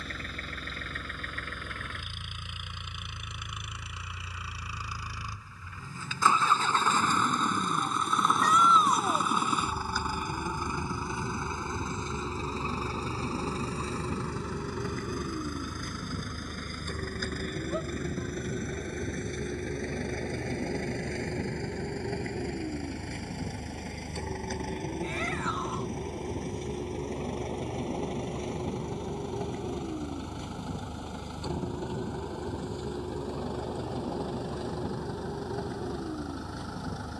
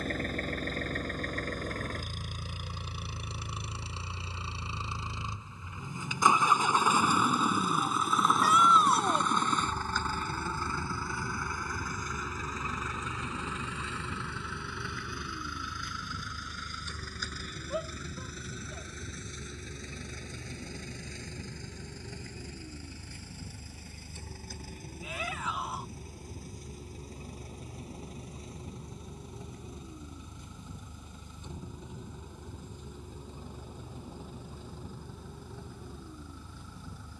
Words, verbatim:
(no speech)